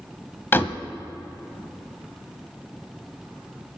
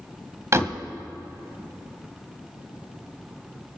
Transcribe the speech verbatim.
(no speech)